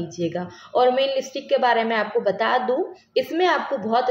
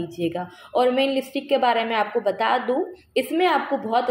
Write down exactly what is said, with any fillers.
कीजिएगा। और मैं इन लिपस्टिक के बारे में आपको बता दूँ, इसमें आपको बहुत